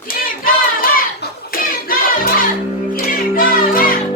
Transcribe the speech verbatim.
Keep going!